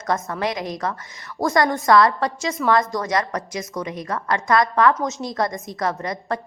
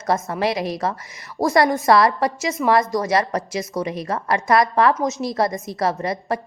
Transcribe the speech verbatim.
का समय रहेगा उस अनुसार पच्चीस मार्च दो हज़ार पच्चीस को रहेगा, अर्थात पाप मोचनी एकादशी का व्रत